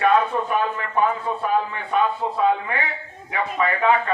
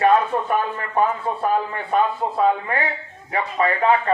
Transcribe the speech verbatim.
चार सौ साल में, पाँच सौ साल में, सात सौ साल में जब पैदा